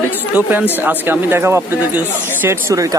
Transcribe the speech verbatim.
তো फ्रेंड्स आज के আমি দেখাবো আপনাদেরকে সেট সুরের